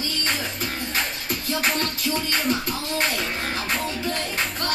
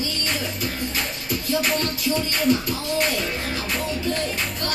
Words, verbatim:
You're born cutie in my own way.